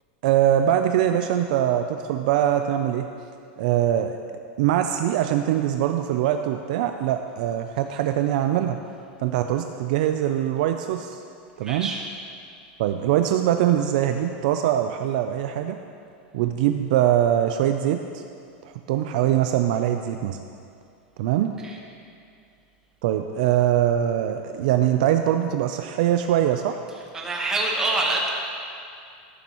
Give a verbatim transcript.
آآ بعد كده يا باشا أنت تدخل بقى تعمل إيه، آآ مع السليق عشان تنجز برضه في الوقت وبتاع، لأ آآ هات حاجة تانية اعملها، فأنت هتعوز تجهّز الwhite sauce تمام؟ ماشي. طيب الwhite sauce بقى هتعمل إزاي، هتجيب طاسة أو حلة أو أي حاجة وتجيب آه، شوية زيت تحطهم حوالي مثلًا معلقة زيت مثلًا، تمام؟ أوكي. طيب آآ يعني أنت عايز برضه تبقى صحية شوية صح؟ أنا هاحاول آه على قد